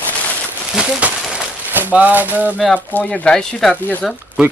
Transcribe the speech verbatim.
ठीक है। तो बाद में आपको ये ड्राई शीट आती है सर। कोई